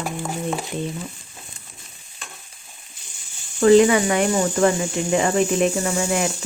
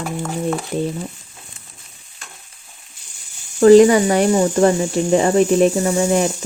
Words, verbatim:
സമയം വെയിറ്റ് ചെയ്യണം. ഉള്ളി നന്നായി മൂത്ത് വന്നിട്ടുണ്ട്. അപ്പോൾ ഇതിലേക്ക് നമ്മൾ നേരത്തെ